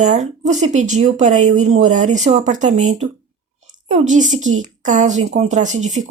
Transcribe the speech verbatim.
Você pediu para eu ir morar em seu apartamento. Eu disse que, caso encontrasse dificuldade,